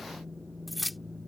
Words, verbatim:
(no speech)